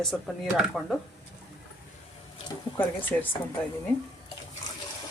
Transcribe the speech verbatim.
ಸ್ವಲ್ಪ ನೀರು ಹಾಕ್ಕೊಂಡು ಕುಕ್ಕರ್ಗೆ ಸೇರಿಸ್ಕೊತಾ ಇದ್ದೀನಿ.